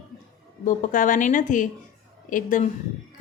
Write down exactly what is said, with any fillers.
બહુ પકાવવાની નથી, એકદમ